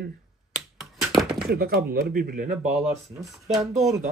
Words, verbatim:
Şurada kabloları birbirlerine bağlarsınız. Ben doğrudan